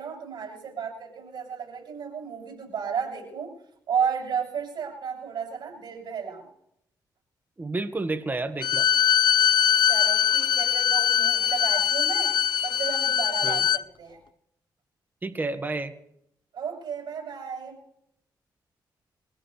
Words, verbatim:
और तुम्हारे से बात करके मुझे ऐसा लग रहा है कि मैं वो मूवी दोबारा देखूं और फिर से अपना थोड़ा सा ना दिल बहलाऊं। बिल्कुल देखना यार, देखना। चलो ठीक है, फिर वो मूवी लगाती हूँ मैं, और फिर हम दोबारा बात करते हैं। ठीक है, बाय। Okay, bye bye.